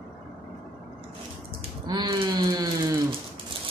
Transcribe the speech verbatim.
Mmm.